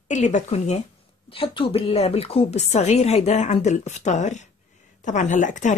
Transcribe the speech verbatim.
اللي بدكم اياه تحطوه بالكوب الصغير هيدا عند الافطار. طبعا هلا كتار